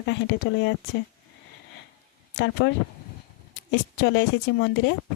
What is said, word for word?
একা হেঁটে চলে যাচ্ছে। তারপর চলে এসেছি মন্দিরে।